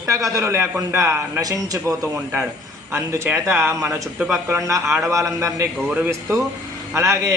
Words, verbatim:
పుట్టగతులు లేకుండా నశించిపోతూ ఉంటాడు. అందుచేత మన చుట్టుపక్కల ఉన్న ఆడవాళ్ళందరినీ గౌరవిస్తూ అలాగే